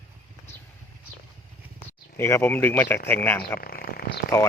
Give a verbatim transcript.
นี่ครับผมดึงมาจากแทงน้ำครับถอด